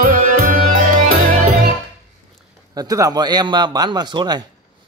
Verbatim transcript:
Tức là bọn em bán vàng số này